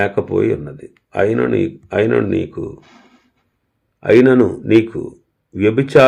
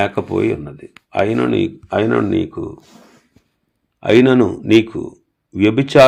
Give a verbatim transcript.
లేకపోయి ఉన్నది. అయినను అయినను నీకు అయినను నీకు వ్యభిచార